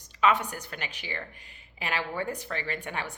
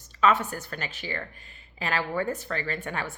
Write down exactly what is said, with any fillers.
offices for next year. And I wore this fragrance and I was